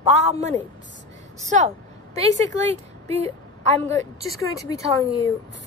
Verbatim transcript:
five minutes. So basically, be I'm go just going to be telling you